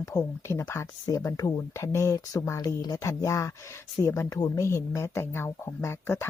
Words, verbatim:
พงษ์ธินภัทรเสียบรรทูลธเนศสุมาลีและธัญญาเสียบรรทูลไม่เห็นแม้แต่เงาของแม็กก็ท